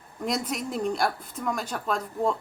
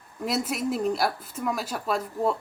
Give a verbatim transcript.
między innymi, a w tym momencie akurat w,